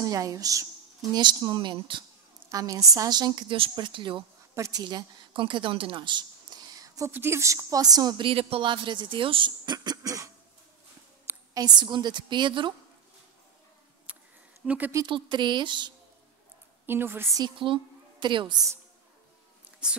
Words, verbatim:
Olhei-os neste momento à mensagem que Deus partilhou, partilha com cada um de nós. Vou pedir-vos que possam abrir a palavra de Deus em segunda de Pedro, no capítulo três e no versículo treze.